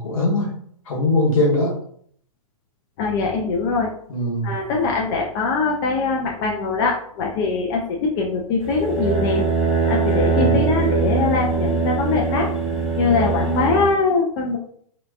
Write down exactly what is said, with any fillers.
Khổ ớn rồi, không muốn buông kem nữa. À, dạ em hiểu rồi. Ừ. À, tức là anh sẽ có cái mặt bằng rồi đó. Vậy thì anh sẽ tiết kiệm được chi phí rất nhiều nè. Anh sẽ để chi phí đó để làm những cái vấn đề khác như là quảng bá